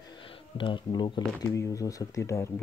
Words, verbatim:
dark blue colour की भी use हो सकती है, डार्क